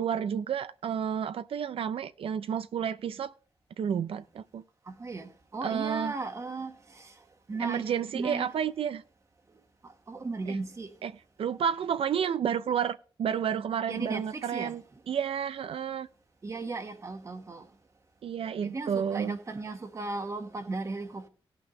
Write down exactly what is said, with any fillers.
Keluar juga, eee, apa tuh yang rame, yang cuma sepuluh episode, aduh lupa aku. Apa ya? Oh iya, Uh, eee, Night Emergency eh, Night apa itu ya? Oh, Eh Emergency. eh, lupa aku pokoknya yang baru keluar baru-baru kemarin Yang di banget Netflix ya? tren. Iya, heeh. Iya iya iya, tahu tahu tahu. Iya Itu yang itu. suka dokternya suka lompat dari helikopter